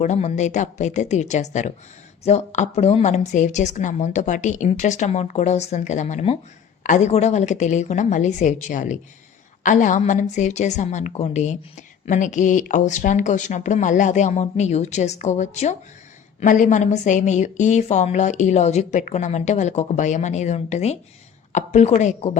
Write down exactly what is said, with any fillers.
కూడా ముందైతే అప్పు అయితే తీర్చేస్తారు. సో అప్పుడు మనం సేవ్ చేసుకున్న అమౌంట్తో పాటు ఇంట్రెస్ట్ అమౌంట్ కూడా వస్తుంది కదా, మనము అది కూడా వాళ్ళకి తెలియకుండా మళ్ళీ సేవ్ చేయాలి. అలా మనం సేవ్ చేసామనుకోండి, మనకి అవసరానికి వచ్చినప్పుడు మళ్ళీ అదే అమౌంట్ని యూజ్ చేసుకోవచ్చు. మళ్ళీ మనము సేమ్ ఈ ఈ ఫామ్లో ఈ లాజిక్ పెట్టుకున్నామంటే వాళ్ళకి ఒక భయం అనేది ఉంటుంది, అప్పులు కూడా ఎక్కువ